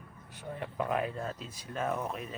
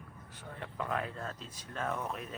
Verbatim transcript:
So ayan, pakain natin sila. Okay na